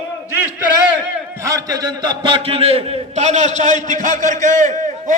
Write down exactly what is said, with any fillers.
जिस तरह भारतीय जनता पार्टी ने तानाशाही दिखा करके